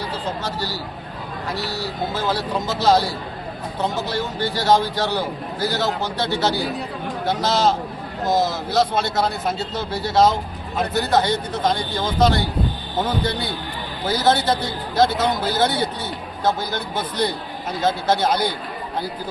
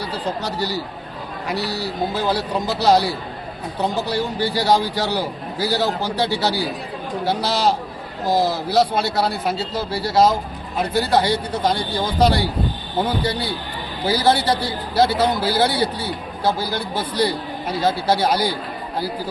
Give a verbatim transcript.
स्वप्नात गेली आणि मुंबईवाले त्र्यंबकला आले आणि त्र्यंबकला येऊन बेजे गाव विचारलं, बेजे गाव कोणत्या ठिकाणी. त्यांना विलासवाडेकरांनी सांगितलं बेजे गाव अडचणीत आहे, तिथं जाण्याची व्यवस्था नाही. म्हणून त्यांनी बैलगाडी त्या त्या ठिकाणून बैलगाडी घेतली, त्या बैलगाडीत बसले आणि या ठिकाणी आले आणि तिथं